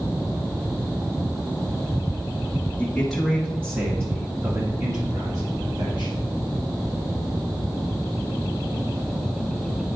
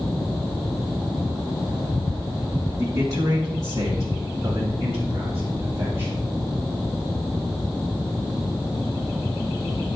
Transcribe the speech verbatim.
The iterated safety of an enterprising affection.